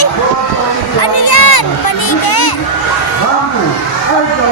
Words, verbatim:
Ano yan? Paniki?